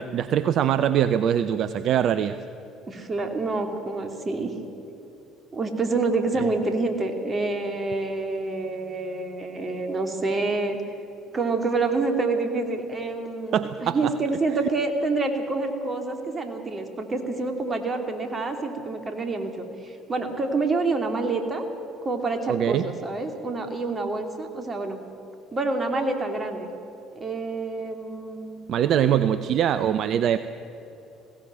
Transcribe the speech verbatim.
las tres cosas más rápidas que podés de tu casa, ¿qué agarrarías? La, no, ¿cómo así? Uy, pues uno tiene que ser muy inteligente. Eh, no sé, como que me la pusiste muy difícil. Eh, es que siento que tendría que coger cosas que sean útiles, porque es que si me pongo a llevar pendejadas, siento que me cargaría mucho. Bueno, creo que me llevaría una maleta como para echar okay. cosas, ¿sabes? Una, y una bolsa, o sea, bueno, bueno, una maleta grande. Eh, ¿Maleta lo mismo que mochila o maleta de